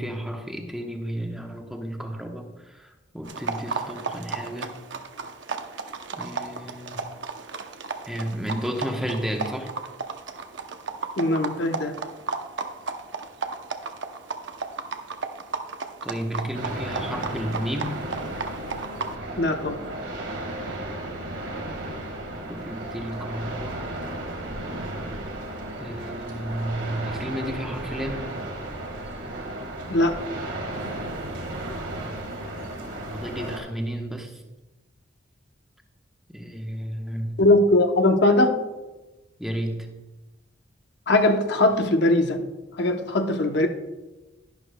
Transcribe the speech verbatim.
فيها حرف ايه تاني وهي ليها علاقة بالكهرباء وبتدي طاقة لحاجة. ايه انت قلت مفيهاش دال صح؟ ما مفيهاش دال. طيب الكلمة فيها حرف الميم؟ لا طبعا. بتدي الكهرباء. الكلمة دي فيها حرف لام؟ لا. فاضلي تخمينين بس. حاجة مساعدة؟ يا ريت. حاجة بتتحط في البريزة، حاجة بتتحط في البريزة.